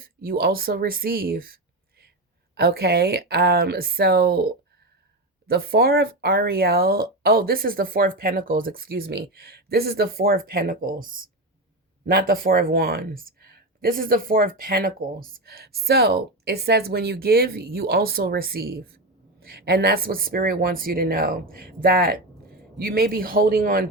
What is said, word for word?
you also receive. Okay, um, so the Four of Ariel, oh, this is the Four of Pentacles, excuse me. This is the Four of Pentacles, not the Four of Wands. This is the Four of Pentacles. So it says when you give, you also receive. And that's what Spirit wants you to know, that you may be holding on